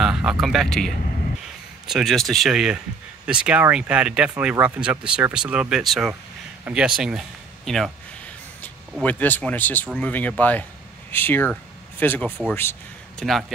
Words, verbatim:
Uh, I'll come back to you. So just to show you, the scouring pad, it definitely roughens up the surface a little bit. So I'm guessing, you know, with this one, it's just removing it by sheer physical force to knock